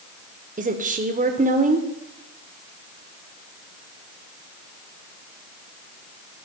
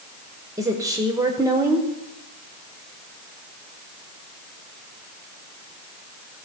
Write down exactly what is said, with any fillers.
Isn't she worth knowing?